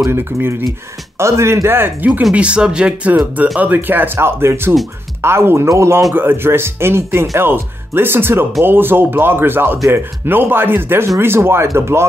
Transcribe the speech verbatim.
in the community. Other than that, you can be subject to the other cats out there too. I will no longer address anything else. Listen to the bozo bloggers out there. Nobody is, there's a reason why the blog